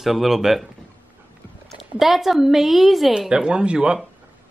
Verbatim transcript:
Just a little bit. That's amazing. That warms you up.